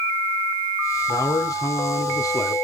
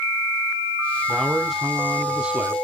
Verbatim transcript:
Now we're hung on to the slip.